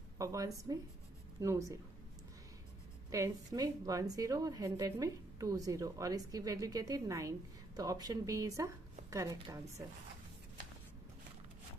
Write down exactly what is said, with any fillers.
और वंस में no zero, tense में वन जीरो और हंड्रेड में टू जीरो, और इसकी वैल्यू क्या थी नाइन। तो option B is a correct answer.